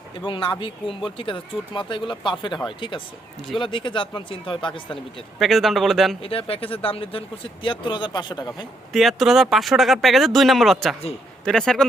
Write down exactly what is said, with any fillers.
এবং নাভি কুম্বল ঠিক আছে, চুট মাথা এগুলো পারফেক্ট হয় ঠিক আছে, এগুলো দেখে জাতমান চিন্তা হয় পাকিস্তানি বিটের। প্যাকেজের দামটা বলে দেন। এটা প্যাকেজের দাম নির্ধারণ করছি তিয়াত্তর হাজার পাঁচশো টাকা ভাই। তিয়াত্তর হাজার পাঁচশো টাকার প্যাকেজের দুই নম্বর বাচ্চা। জি, তো এটা স্যার